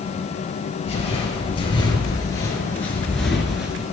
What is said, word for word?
(no speech)